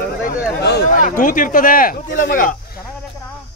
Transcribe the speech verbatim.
ಕೂತಿರ್ತದೆ.